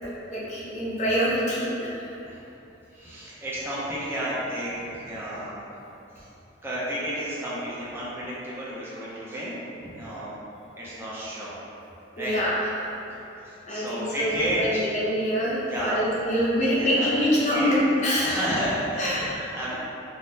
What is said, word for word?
like in priority. It's completely, I think, uh, co- it, it is completely unpredictable who is going to win. Um, it's not sure, right? Yeah, I So think so we we can get, end here, or yeah, else you'll be yeah, repeating each we, topic. I'm